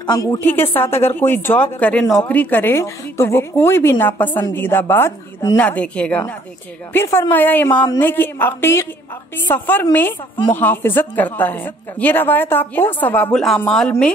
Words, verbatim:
अंगूठी के साथ अगर कोई जॉब करे, नौकरी करे, तो वो कोई भी नापसंदीदा बात न देखेगा। फिर फरमाया इमाम ने कि अकीक सफर में मुहाफिजत करता है। ये रवायत आपको सवाबुल आमाल में